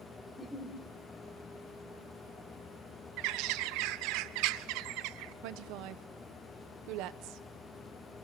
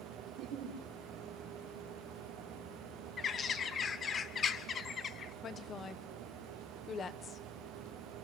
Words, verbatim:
twenty-five. Roulettes.